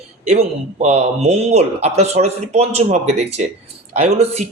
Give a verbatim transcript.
এবং মঙ্গল আপনার সরাসরি পঞ্চম ভাবকে দেখছে। আমি বলবো